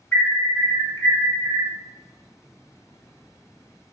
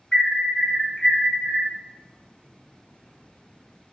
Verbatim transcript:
(no speech)